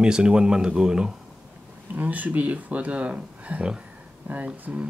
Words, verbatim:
It's only one month ago, you know. It should be for the... Yeah? I think